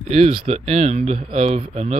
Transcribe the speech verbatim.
is the end of another